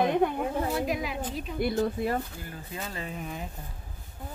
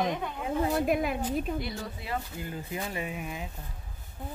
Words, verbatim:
Ilusión. Ilusión le dicen a esa.